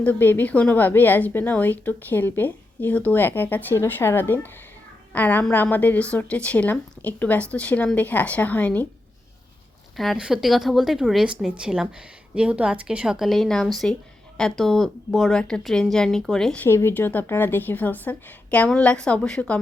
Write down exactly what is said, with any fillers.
কিন্তু বেবি কোনোভাবেই আসবে না, ও একটু খেলবে, যেহেতু ও একা একা ছিল সারাদিন। আর আমরা আমাদের রিসোর্টে ছিলাম, একটু ব্যস্ত ছিলাম দেখে আসা হয়নি। আর সত্যি কথা বলতে একটু রেস্ট নিচ্ছিলাম, যেহেতু আজকে সকালেই নামছি, এত বড় একটা ট্রেন জার্নি করে, সেই ভিডিও তো আপনারা দেখে ফেলছেন। কেমন লাগছে অবশ্যই কমেন্ট